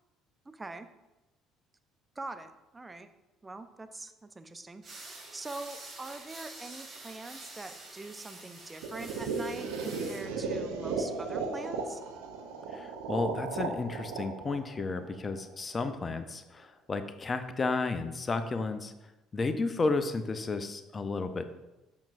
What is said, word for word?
Okay. Got it. All right. Well, that's that's interesting. So, are there any plants that do something different at night compared to most other plants? Well, that's an interesting point here because some plants, like cacti and succulents, they do photosynthesis a little bit